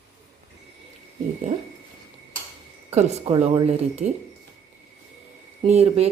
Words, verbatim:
ಈಗ ಕಲಿಸ್ಕೊಳ್ಳೋ ಒಳ್ಳೆ ರೀತಿ ನೀರು ಬೇಕು